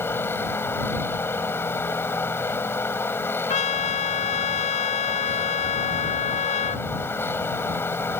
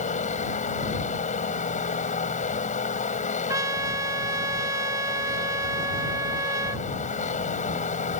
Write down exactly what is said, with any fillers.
(no speech)